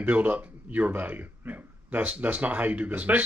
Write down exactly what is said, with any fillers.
build up your value. Yeah. That's that's not how you do business. Especially